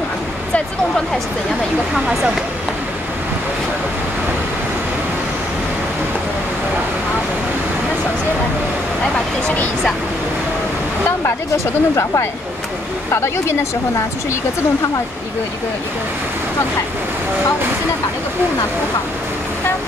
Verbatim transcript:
在自动状态是怎样的一个抗滑效果？好，那首先来来把这里示例一下。当把这个手动的转换打到右边的时候呢，就是一个自动烫化一个一个一个状态。好，我们现在把这个布呢铺好。